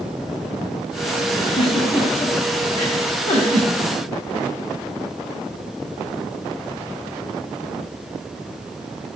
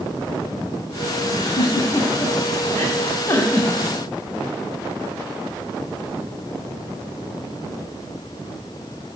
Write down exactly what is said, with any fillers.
(no speech)